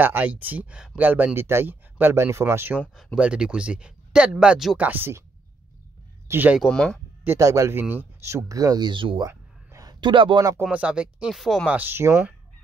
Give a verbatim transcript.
à Haïti, pral ban détail, pral ban information, nous pral te découser. Tête badjo cassé. Qui j'aille comment? Détail pral venir sur grand réseau. Tout d'abord, on a commencé avec information